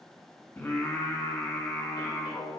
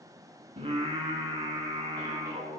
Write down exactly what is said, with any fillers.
(no speech)